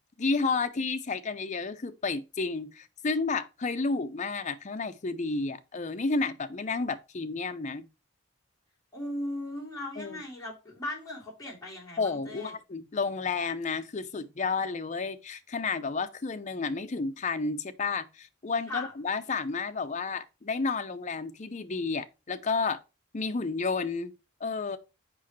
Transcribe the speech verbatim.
ยี่ห้อที่ใช้กันเยอะๆก็คือเป่ยจริงซึ่งแบบเฮ้ยหรูมากอะข้างในคือดีอะเออนี่ขนาดแบบไม่นั่งแบบพรีเมียมนะอืมเรายังไงเออเราบ้านเมืองเขาเปลี่ยนไปยังไงโหบ้างเจ๊อ้วนโรงแรมนะคือสุดยอดเลยเว้ยขนาดแบบว่าคืนหนึ่งอ่ะไม่ถึงพันใช่ป่ะอ้วนก็ค่ะแบบว่าสามารถแบบว่าได้นอนโรงแรมที่ดีๆอ่ะแล้วก็มีหุ่นยนต์เออ